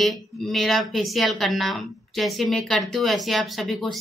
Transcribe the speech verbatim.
मेरा फेशियल करना, जैसे मैं करती हूँ ऐसे आप सभी को